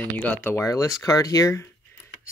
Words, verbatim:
And you got the wireless card here.